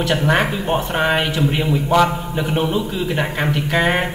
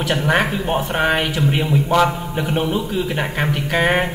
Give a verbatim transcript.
จัดนักคือบอสไลจำเรียงมวยบอสในขนมนู้คือขณะการติกา